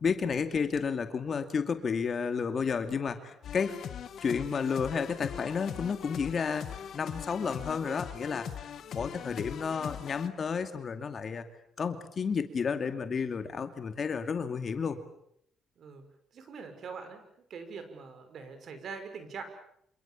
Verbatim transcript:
Biết cái này cái kia cho nên là cũng, ơ, chưa có bị, ờ, lừa bao giờ, nhưng mà cái chuyện mà lừa hay là cái tài khoản đó cũng nó cũng diễn ra năm sáu lần hơn rồi đó. Nghĩa là mỗi cái thời điểm nó nhắm tới xong rồi nó lại, à, có một cái chiến dịch gì đó để mà đi lừa đảo thì mình thấy là rất là nguy hiểm luôn. Ừ, chứ không biết là theo bạn ấy, cái việc mà để xảy ra cái tình trạng